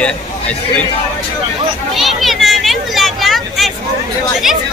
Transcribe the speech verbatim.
ice cream